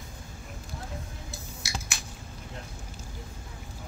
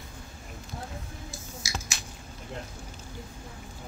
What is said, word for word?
(no speech)